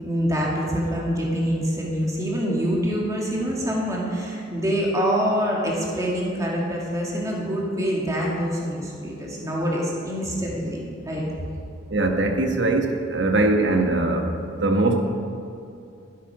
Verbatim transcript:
In that itself I'm getting instant news. Even YouTubers, even someone, they are explaining current affairs in a good way than those news readers nowadays, instantly, right? Yeah, that is right, uh, right, and uh, the most